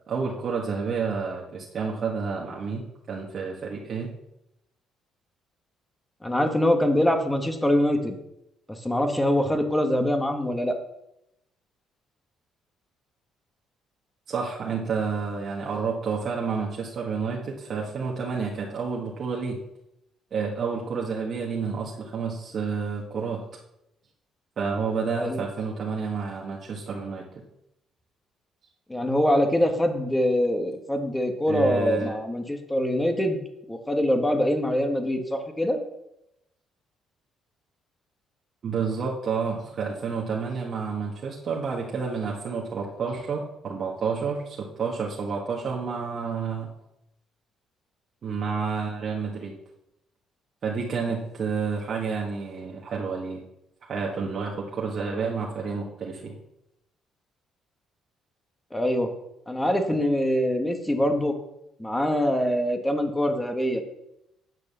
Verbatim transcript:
أول كرة ذهبية كريستيانو خدها مع مين؟ كان في فريق إيه؟ انا عارف ان هو كان بيلعب في مانشستر يونايتد، بس ما اعرفش هو خد الكره الذهبيه معاهم ولا لا. صح أنت، يعني قربت. هو فعلا مع مانشستر يونايتد في ألفين وثمانية كانت أول بطولة ليه. آه، أول كرة ذهبية ليه من أصل خمس آه، كرات. فهو بدأ في ألفين وثمانية مع مانشستر يونايتد. يعني هو على كده خد خد كرة مع آه، مانشستر يونايتد، وخد الأربعة الباقيين مع ريال مدريد، صح كده؟ بالظبط. اه في ألفين وثمانية مع مانشستر، بعد كده من ألفين وتلتاشر أربعتاشر ستاشر سبعتاشر مع مع ريال مدريد. فدي كانت آه، حاجة يعني حلوة ليه في حياته إنه ياخد كرة ذهبية مع فريقين مختلفين. أيوه، أنا عارف إن ميسي برضو معاه تمن كور ذهبية.